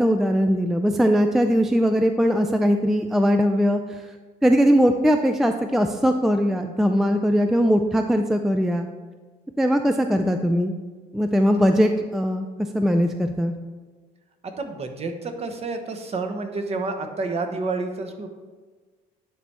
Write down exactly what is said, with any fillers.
उदाहरण दिलं. मग सणाच्या दिवशी वगैरे पण असं काहीतरी अवाढव्य, कधी-कधी मोठ्या अपेक्षा असतात, की असं करूया, धमाल करूया किंवा मोठा खर्च करूया. तेव्हा कसं करता तुम्ही? मग तेव्हा बजेट अ, कसं मॅनेज करता? आता बजेटचं कसं आहे, आता सण म्हणजे जेव्हा आता या दिवाळीचंच